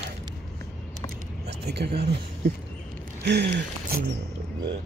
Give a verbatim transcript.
I think I got him. Oh, man.